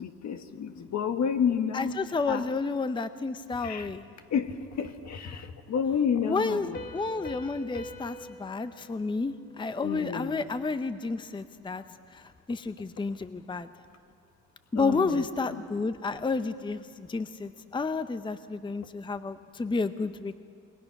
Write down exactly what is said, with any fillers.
sweetest weeks. But when you I now thought I was the have, only one that thinks that way. but when you now Once have, once your Monday starts bad for me, I always I've, alre- I've already jinxed it that this week is going to be bad. But once we oh, start good, I already jinx, jinx it. Ah, this is actually going to have a to be a good week.